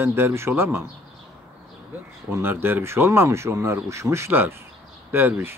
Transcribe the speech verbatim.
Ben derviş olamam. Onlar derviş olmamış, onlar uçmuşlar. Derviş.